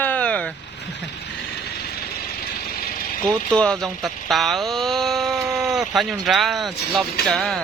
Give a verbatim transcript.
Cô tua dòng tật tá ơ phá nhung ra chỉ lo bị cha